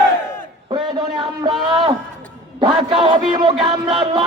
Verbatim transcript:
প্রয়োজনে আমরা ঢাকা অভিমুখে আমরা